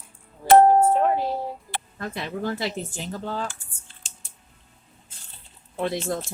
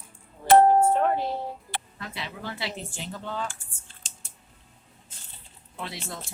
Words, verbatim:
We'll get started. Okay, we're going to take these Jenga blocks, or these little